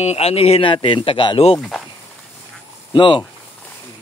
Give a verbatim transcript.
Anihin natin Tagalog. No?